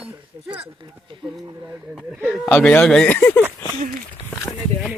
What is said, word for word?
आ गए आ गए